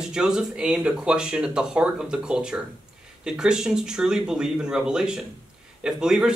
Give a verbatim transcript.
Joseph aimed a question at the heart of the culture. Did Christians truly believe in revelation? If believers